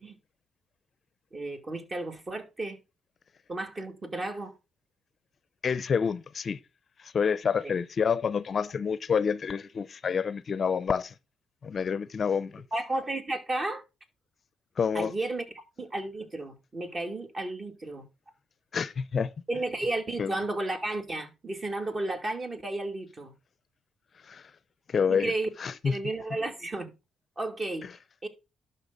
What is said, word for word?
Eh, ¿comiste algo fuerte? ¿Tomaste mucho trago? El segundo, sí. Suele estar Sí. referenciado cuando tomaste mucho al día anterior, dices, uff, ayer me metí una bombaza. O me metí una bomba. ¿Sabes cómo se dice acá? Como, Ayer me caí al litro, me caí al litro. Ayer me caí al litro, ando con la caña. Dicen ando con la caña, me caí al litro. qué bueno. Increíble, tiene ni una relación. Ok,